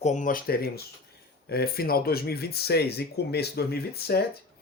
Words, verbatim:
como nós teremos é, final de dois mil e vinte e seis e começo de dois mil e vinte e sete,